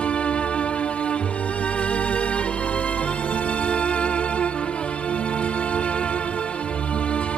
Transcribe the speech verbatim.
(no speech)